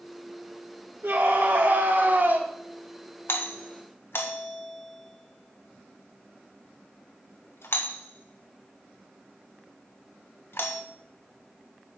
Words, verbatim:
(no speech)